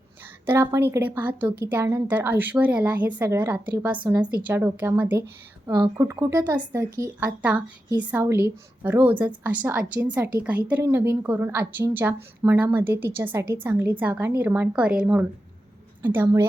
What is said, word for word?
तर आपण इकडे पाहतो की त्यानंतर ऐश्वर्याला हे सगळं रात्रीपासूनच तिच्या डोक्यामध्ये खुटखुटत असतं की आता ही सावली रोजच अशा आजींसाठी काहीतरी नवीन करून आजींच्या मनामध्ये तिच्यासाठी चांगली जागा निर्माण करेल म्हणून. त्यामुळे